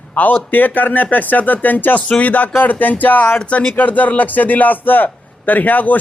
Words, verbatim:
अहो ते करण्यापेक्षा तर त्यांच्या सुविधाकडे त्यांच्या अडचणीकडे जर लक्ष दिलं असतं तर ह्या गोष्टी